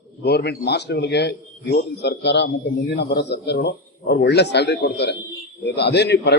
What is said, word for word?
Government ಮಾಸ್ಟರ್ಗಳಿಗೆ ಇವತ್ತಿನ ಸರ್ಕಾರ ಮತ್ತೆ ಮುಂದಿನ ಬರೋ ಸರ್ಕಾರಗಳು ಅವ್ರಿಗೆ ಒಳ್ಳೆ ಸ್ಯಾಲರಿ ಕೊಡ್ತಾರೆ. ಅದೇ ನೀವು